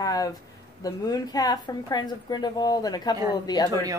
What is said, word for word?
have the Mooncalf from Crimes of Grindelwald and a couple and of the Antonio other